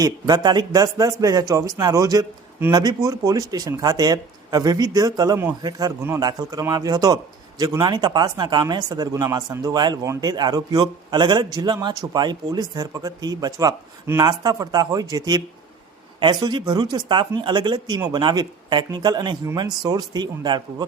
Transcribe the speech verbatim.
ગત તારીખ દસ દસ બે હજાર ચોવીસના રોજ નબીપુર પોલીસ સ્ટેશન ખાતે વિવિધ કલમો હેઠળ ગુનો દાખલ કરવામાં આવ્યો હતો, જે ગુનાની તપાસના કામે સદર ગુનામાં સંડોવાયેલ વોન્ટેડ આરોપીઓ અલગ અલગ જિલ્લામાં છુપાઈ પોલીસ ધરપકડથી બચવા નાસ્તા ફરતા હોય, જેથી એસઓજી ભરૂચ સ્ટાફની અલગ અલગ ટીમો બનાવી ટેકનિકલ અને હ્યુમન સોર્સથી ઊંડાણપૂર્વક